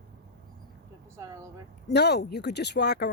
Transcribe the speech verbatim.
Do I have to start all over? No, you could just walk around.